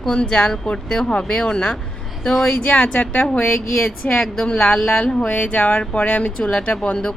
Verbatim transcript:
কোন জাল করতে হবেও না। তো এই যে আচারটা হয়ে গিয়েছে, একদম লাল লাল হয়ে যাওয়ার পরে আমি চুলাটা বন্ধ